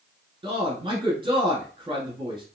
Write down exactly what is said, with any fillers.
"Dog, my good dog!" cried the voice.